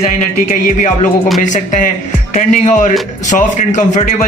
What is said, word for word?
Design है, ठीक है, ये भी आप लोगों को मिल सकता है। ट्रेंडिंग और सॉफ्ट एंड कंफर्टेबल